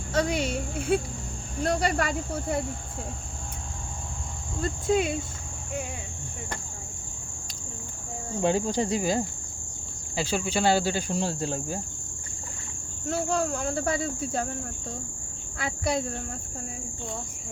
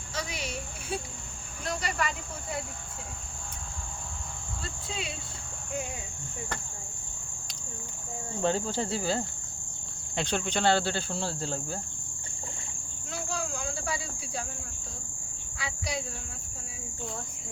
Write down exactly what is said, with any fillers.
অভি নৌকায় বাড়ি পৌঁছায় দিচ্ছে, বুঝছিস? বাড়ি পৌঁছায় দিবে, একশোর পিছনে আরো দুইটা শূন্য দিতে লাগবে। নৌকা আমাদের বাড়ি অব্দি যাবে না তো, আটকায় যাবে মাঝখানে।